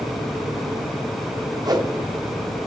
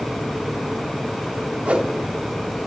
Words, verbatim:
(no speech)